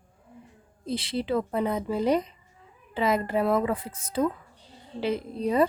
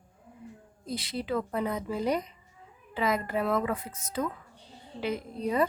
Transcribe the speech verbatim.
ಈ sheet open ಆದಮೇಲೆ drag demographics to year